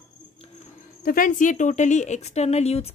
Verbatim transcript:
तो फ्रेंड्स ये totally external use